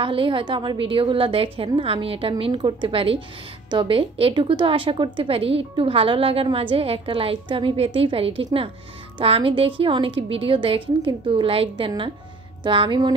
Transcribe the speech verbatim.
তাহলেই হয়তো আমার ভিডিওগুলো দেখেন, আমি এটা মিন করতে পারি। তবে এটুকু তো আশা করতে পারি, একটু ভালো লাগার মাঝে একটা লাইক তো আমি পেতেই পারি, ঠিক না? তো আমি দেখি অনেকে ভিডিও দেখেন কিন্তু লাইক দেন না, তো আমি মনে